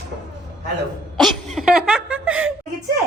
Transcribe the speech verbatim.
hello